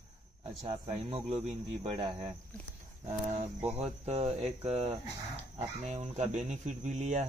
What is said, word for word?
अच्छा, आपका हीमोग्लोबिन भी बढ़ा है। आ, बहुत एक आपने उनका बेनिफिट भी लिया